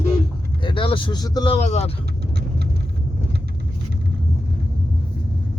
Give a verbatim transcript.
এটা হলো সুশীতলা বাজার।